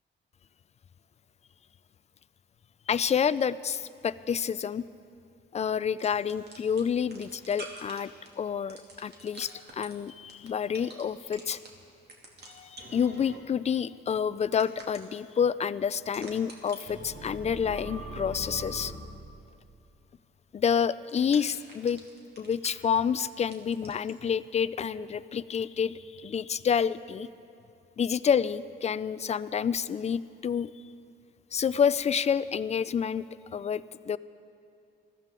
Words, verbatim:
I share that skepticism uh, regarding purely digital art, or at least I'm wary of its ubiquity uh, without a deeper understanding of its underlying processes. The ease with which forms can be manipulated and replicated digitality, digitally can sometimes lead to superficial engagement with the